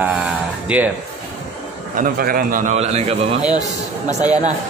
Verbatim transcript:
Ah, Jeff, anong pakiramdam? Nawala na yung kaba mo? Ayos, masaya na.